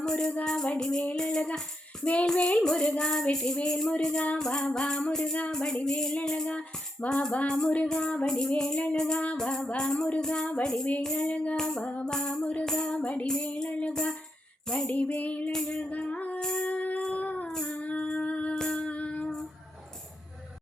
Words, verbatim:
முருகா வடிவேல் அழகா வேல் வேல் முருகா வெற்றிவேல் முருகா வா வா முருகா வடிவேல் அழகா வா வா முருகா வடிவேல் அழகா வா வா முருகா வடிவேல் அழகா வா வா முருகா வடிவேல் அழகா வடிவேல் அழகா.